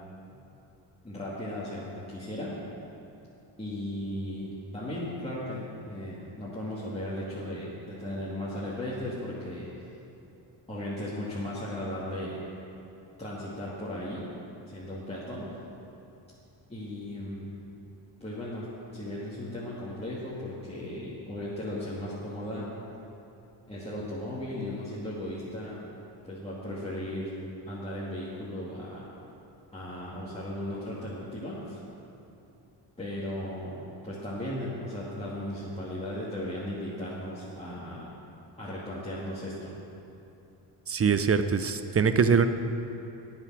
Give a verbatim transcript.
rápida, o sea, quisiera. Y también, claro que eh, no podemos obviar el hecho de, de tener más celebrities porque obviamente es mucho más agradable transitar por ahí siendo un peatón. Y pues bueno, si bien es un tema complejo porque obviamente la opción más cómoda es el automóvil y uno siendo egoísta pues va a preferir andar en vehículo a, a usar alguna otra alternativa. Pero pues también, o sea, las municipalidades deberían invitarnos a, a replantearnos esto. Sí, es cierto, es- tiene que ser un-